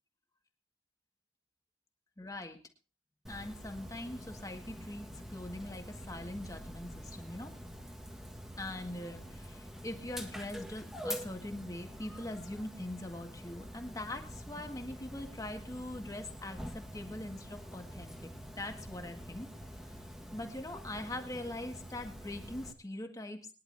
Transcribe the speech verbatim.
Right. And sometimes society treats clothing like a silent judgment system, you know. And uh, if you're dressed a certain way, people assume things about you. And that's why many people try to dress acceptable instead of authentic. That's what I think. But you know, I have realized that breaking stereotypes